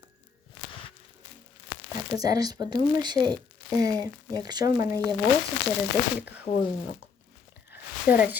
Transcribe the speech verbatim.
Так, зараз подумаю, що, е, якщо в мене є волосся через декілька хвилинок. До речі,